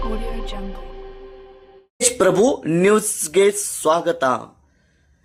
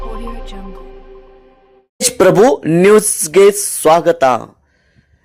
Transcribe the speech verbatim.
ಪ್ರಭು ನ್ಯೂಸ್ಗೆ ಸ್ವಾಗತ.